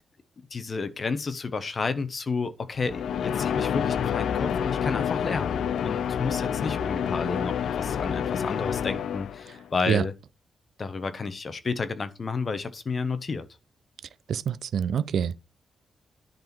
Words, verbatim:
Diese Grenze zu überschreiten zu: „Okay, jetzt habe ich wirklich 'n freien Kopf und ich kann einfach lernen und muss jetzt nicht irgendwie parallel noch etwas an etwas anderes denken, Ja. weil darüber kann ich ja später Gedanken machen, weil ich habe es mir ja notiert.“ Das macht Sinn, okay.